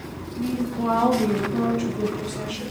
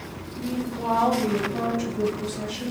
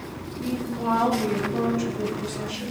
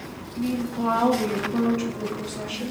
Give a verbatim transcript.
Meanwhile, we approach a group procession.